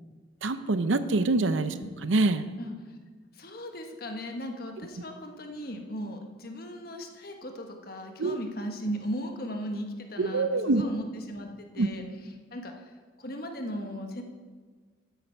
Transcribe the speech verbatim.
担保になっているんじゃないでしょうかね。あ、そうですかね。なんか私はほんとに、もう自分のしたいこととか、興味関心に赴くままに生きてたうなってすごいーん。思ってしまってうん。て、なんかこれまでのせ